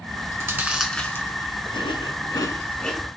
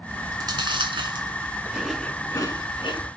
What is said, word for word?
(no speech)